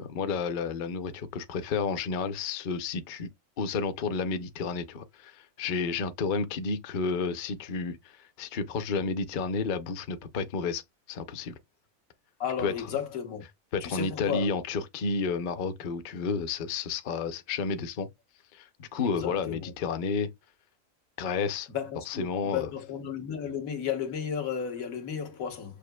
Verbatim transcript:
Moi, la la la nourriture que je préfère en général se situe aux alentours de la Méditerranée, tu vois? J'ai j'ai un théorème qui dit que si tu si tu es proche de la Méditerranée, la bouffe ne peut pas être mauvaise. C'est impossible. Tu peux Alors, être, tu exactement. peux Tu être en sais Italie, en pourquoi? Turquie, euh, Maroc, euh, où tu veux, ça, ce sera jamais décevant. Du coup, euh, voilà, Exactement. Méditerranée, Grèce, Ben, parce que, forcément. ben, euh, parce qu'on a le, me- le me- il y a le meilleur, euh, il y a le meilleur poisson.